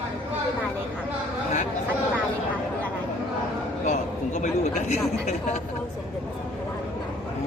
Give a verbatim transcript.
ธิบายเลยค่ะอธิบายเลยค่ะคืออะไรก็ผมก็ไม่รู้เหมือนกัน